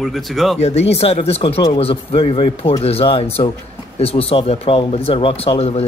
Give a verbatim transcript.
We're good to go. Yeah, the inside of this controller was a very, very poor design, so this will solve that problem. But these are rock solid over there.